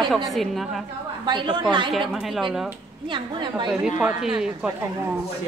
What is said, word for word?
ถกสินนะคะอุปกรณ์แกะมาให้เราแล้วเอาไปวิเคราะห์ที่กทม